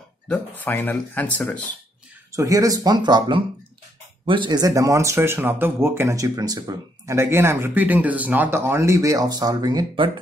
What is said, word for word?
the final answer is. So here is one problem which is a demonstration of the work energy principle. And again, I'm repeating, this is not the only way of solving it, but